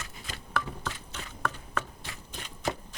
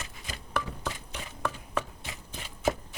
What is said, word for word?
(no speech)